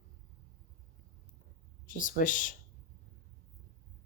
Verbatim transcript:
Just wish